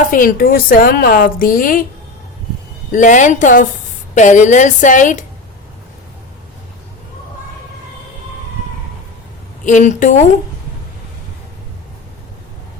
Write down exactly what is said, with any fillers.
into sum of the length of parallel side into